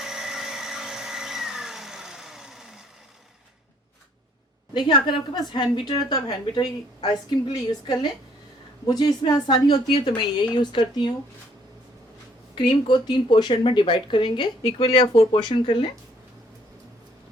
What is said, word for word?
देखिए अगर आपके पास हैंड बीटर है तो आप हैंड बीटर ही आइसक्रीम के लिए यूज़ कर लें। मुझे इसमें आसानी होती है तो मैं ये यूज़ करती हूँ। क्रीम को तीन पोर्शन में डिवाइड करेंगे, इक्वली आप फोर पोर्शन कर लें।